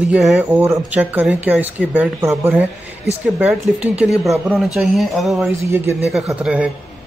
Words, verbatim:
ये है। और अब चेक करें क्या इसके बेल्ट बराबर हैं। इसके बेल्ट लिफ्टिंग के लिए बराबर होने चाहिए, अदरवाइज़ ये गिरने का ख़तरा है।